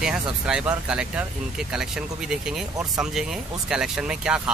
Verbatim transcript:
हैं subscriber collector, इनके collection को भी देखेंगे और समझेंगे उस कलेक्शन में क्या